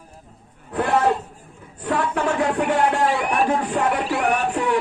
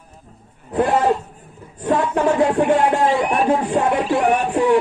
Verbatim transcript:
सात number Jersey के अंदर अर्जुन सागर की आवाज से